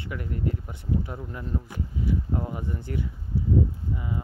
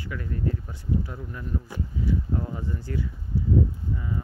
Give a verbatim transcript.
کړی دی د پر موټرو نن نو او غزنجیر